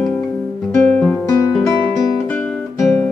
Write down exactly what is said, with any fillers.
(no speech)